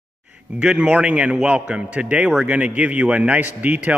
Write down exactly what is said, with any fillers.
Good morning and welcome. Today we're going to give you a nice detailed